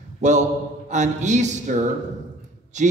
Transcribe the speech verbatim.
Well, on Easter,